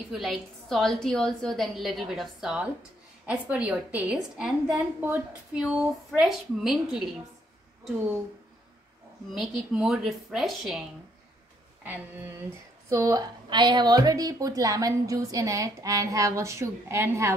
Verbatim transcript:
If you like salty also, then little bit of salt as per your taste, and then put few fresh mint leaves to make it more refreshing. And so I have already put lemon juice in it and have a sugar and have